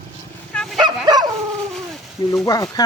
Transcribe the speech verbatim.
ไม่รู้ว่าเอาข้าว